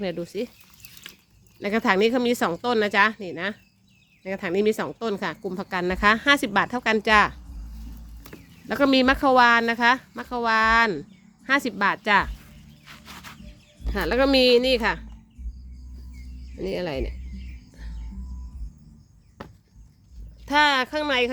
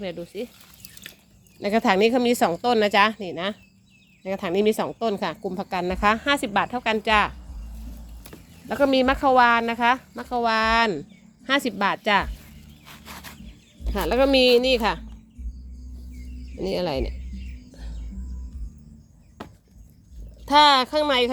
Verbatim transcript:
เนี่ยดูสิในกระถางนี้เขามีสองต้นนะจ๊ะนี่นะในกระถางนี้มีสองต้นค่ะกุมภกันนะคะห้าสิบบาทเท่ากันจ้าแล้วก็มีมัคควานนะคะมัคควานห้าสิบบาทจ้าค่ะแล้วก็มีนี่ค่ะอันนี้อะไรเนี่ยถ้าข้างใน